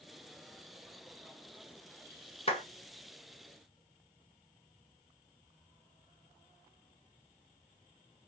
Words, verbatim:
(no speech)